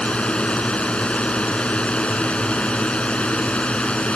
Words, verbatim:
(no speech)